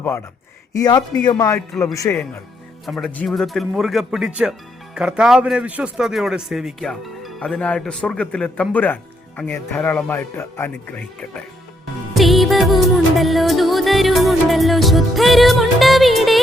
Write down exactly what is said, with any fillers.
പാഠം. ഈ ആത്മീയമായിട്ടുള്ള വിഷയങ്ങൾ നമ്മുടെ ജീവിതത്തിൽ മുറുകെ പിടിച്ച് കർത്താവിനെ വിശ്വസ്തയോടെ സേവിക്കാം. അതിനായിട്ട് സ്വർഗത്തിലെ തമ്പുരാൻ അങ്ങേ ധാരാളമായിട്ട് അനുഗ്രഹിക്കട്ടെ. ദൈവവുമുണ്ടല്ലോ, ദൂതരുമുണ്ടല്ലോ, ശുദ്ധരുമുണ്ട്.